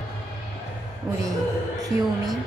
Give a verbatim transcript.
우리 귀요미